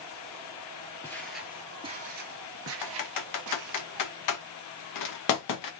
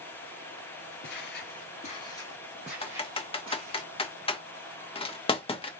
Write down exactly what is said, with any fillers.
(no speech)